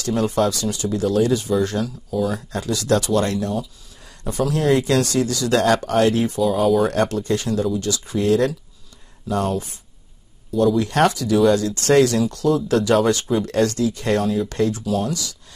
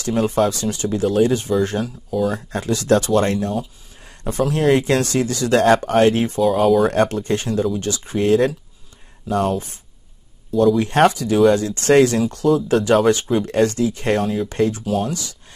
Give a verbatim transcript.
H T M L five seems to be the latest version, or at least that's what I know. And from here you can see this is the app I D for our application that we just created. Now what we have to do, as it says, include the JavaScript S D K on your page once.